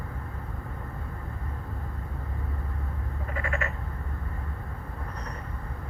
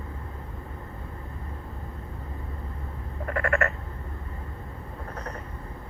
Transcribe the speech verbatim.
(no speech)